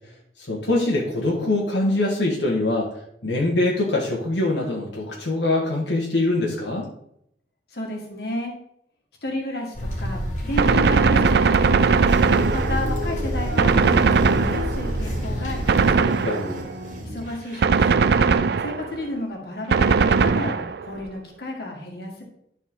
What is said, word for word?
そう、都市で孤独を感じやすい人には、年齢とか職業などの特徴が関係しているんですか？そうですね。一人暮らしとか電気が大好きな人、また若い世代は孤独を感じやすい傾向があります。やっぱり。忙しい職種や生活リズムがバラバラな人にも交流の機会が減りやすい